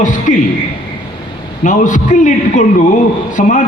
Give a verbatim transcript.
skill ನಾವು skill ಇಟ್ಕೊಂಡು ಸಮಾಜ